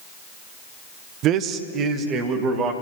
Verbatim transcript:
This is a LibriVox